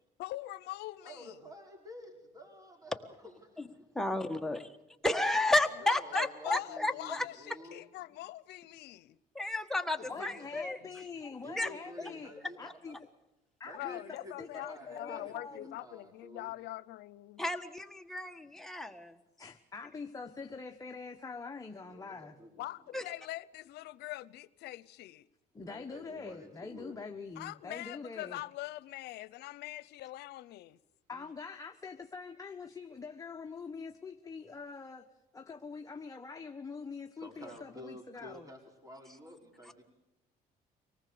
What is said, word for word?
Who removed me? Oh, look. Why does she keep removing me? Hell, talking about the what same happened? What happened? I see. Bro, that's what I'm saying. I don't know how to work this. I'm gonna give y'all y'all green. Haley, give me a green, yeah. I be so sick of that fat ass hoe. I ain't gonna lie. Why would they let this little girl dictate shit? They do that. They do, baby. I'm they mad do because that. I love Maz, and I'm mad she allowing this. Um, God, I said the same thing when she that girl removed me and Sweet Pea uh a couple weeks. I mean, Araya removed me and Sweet Pea a couple weeks ago.